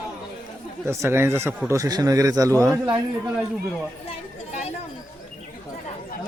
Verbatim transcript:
तर सगळ्यांचं असं फोटो सेशन वगैरे चालू आहे.